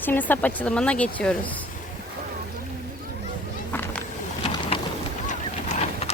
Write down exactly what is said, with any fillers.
Şimdi sap açılımına geçiyoruz.